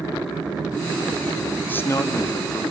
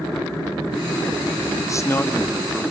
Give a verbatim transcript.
Snorkel.